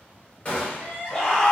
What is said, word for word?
(no speech)